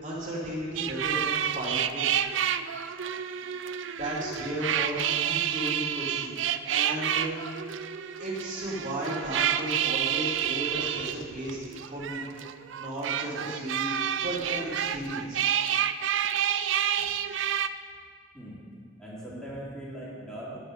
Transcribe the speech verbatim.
uncertainty represents five. That's therefore truly pushing. And it's why Nagpur always hold a special place for me, not just a series, but an experience. Hmm. And sometimes I feel like dark